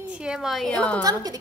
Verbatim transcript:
티엠아이야. 이만큼 자를게.